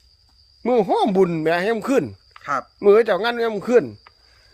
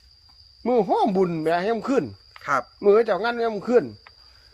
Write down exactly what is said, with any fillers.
มือห้อมบุญแม่ให้มันขึ้นครับมือเจ้างานให้มันขึ้น